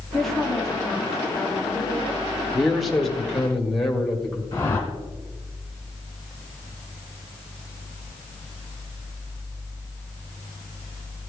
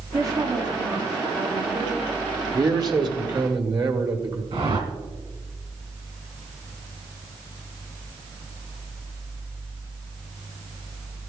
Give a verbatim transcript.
Whoever says can come and never let the group.